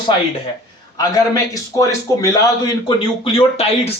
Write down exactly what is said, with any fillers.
side है, अगर मैं इसको और इसको मिला दूं, इनको न्यूक्लियोटाइड्स